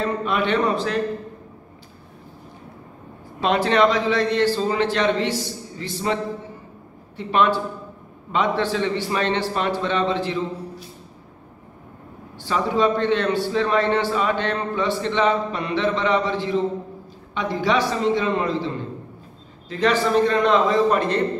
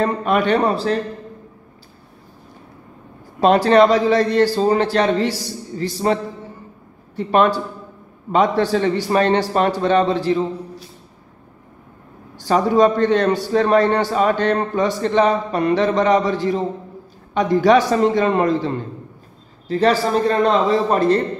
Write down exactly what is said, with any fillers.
એમ આઠ એમ આવશે પાંચ ને આ બાજુ લાવી દઈએ સોળ ને ચાર વીસ વીસમાંથી પાંચ બાદ કરશે એટલે વીસ માઇનસ પાંચ બરાબર જીરો સાદુરૂપ આપીએ તો એમ સ્ક્વેર માઇનસ આઠ એમ પ્લસ કેટલા પંદર બરાબર જીરો આ દ્વિઘાત સમીકરણ મળ્યું તમને દ્વિઘાત સમીકરણના અવયવ પાડીએ